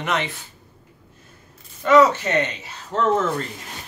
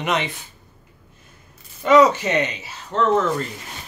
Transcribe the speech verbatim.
knife. Okay, where were we?